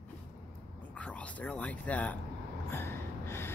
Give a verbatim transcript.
Across there like that.